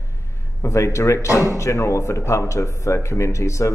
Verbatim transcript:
the Director General of the Department of uh, Community Services.